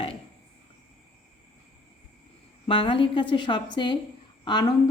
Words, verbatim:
বাঙালির কাছে সবচেয়ে আনন্দ